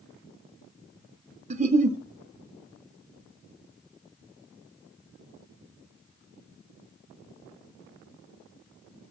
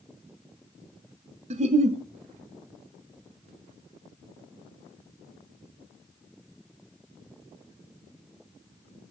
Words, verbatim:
(no speech)